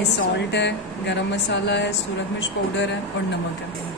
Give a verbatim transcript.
Salt है, गरम मसाला है, सूरज मिर्च पाउडर है और नमक है।